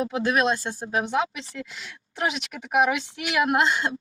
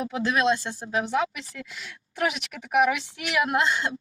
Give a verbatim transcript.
Подивилася себе в записі, трошечки така розсіяна,